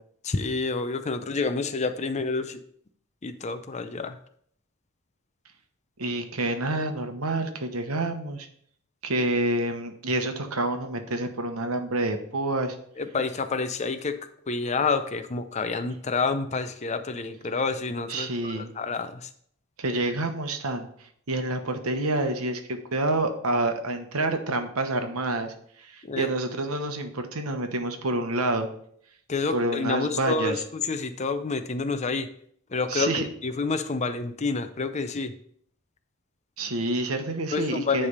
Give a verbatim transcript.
Sí, obvio que nosotros llegamos allá primero sí, y todo por allá. Y que nada, normal, que llegamos, que... mm, Y eso tocaba uno meterse por un alambre de púas. Epa, y que aparecía ahí que cuidado, que como que habían trampas, que era peligroso y nosotros todos Sí, arados. que llegamos tan. Y en la portería decía es que cuidado a, a entrar trampas armadas. Y a Eh, nosotros no nos importa y nos metimos por un lado, que eso por unas terminamos todos vallas. sucios y todos metiéndonos ahí. Pero creo que Sí, sí fuimos con Valentina, creo que sí. sí, cierto que Fuimos con sí, que Valentina.